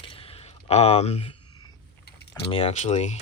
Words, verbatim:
Um, let me actually